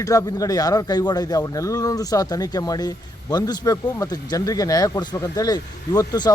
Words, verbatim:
drop ಹಿಂದ್ಗಡೆ ಯಾರ್ಯಾರು ಕೈವಾಡ ಇದೆ ಅವ್ರನ್ನೆಲ್ಲರೂ ಸಹ ತನಿಖೆ ಮಾಡಿ ಬಂಧಿಸಬೇಕು ಮತ್ತು ಜನರಿಗೆ ನ್ಯಾಯ ಕೊಡಿಸ್ಬೇಕಂತೇಳಿ ಇವತ್ತು ಸಹ